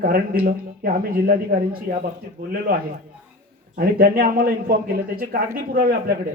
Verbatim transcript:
कारण दिलं की आम्ही जिल्हाधिकाऱ्यांशी या बाबतीत बोललेलो आहे आणि त्यांनी आम्हाला इन्फॉर्म केलं, त्याचे कागदी पुरावे आपल्याकडे